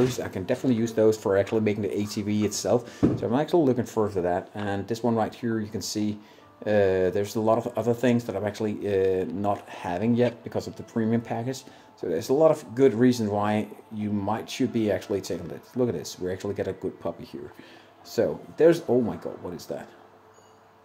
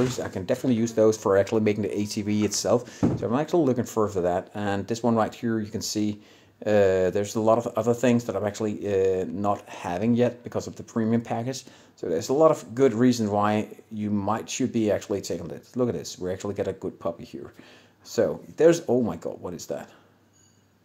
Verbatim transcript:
I can definitely use those for actually making the A T V itself. So I'm actually looking forward to that. And this one right here, you can see uh, there's a lot of other things that I'm actually uh, not having yet because of the premium package. So there's a lot of good reasons why you might should be actually taking this. Look at this. We actually get a good puppy here. So there's, oh my god, what is that?